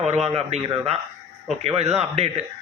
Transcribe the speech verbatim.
வருவாங்க அப்படிங்கிறது தான். ஓகேவா, இதுதான் அப்டேட்டு.